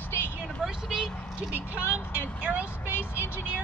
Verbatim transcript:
State University to become an aerospace engineer.